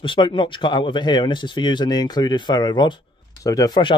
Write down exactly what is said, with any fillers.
bespoke notch cut out of it here, and this is for using the included ferro rod. So we do a fresh